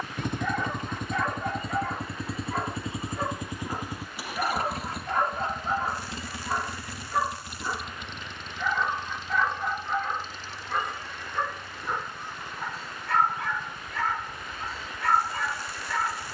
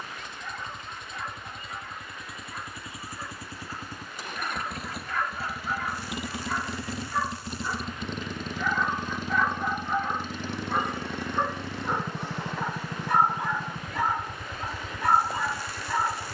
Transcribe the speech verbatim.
(no speech)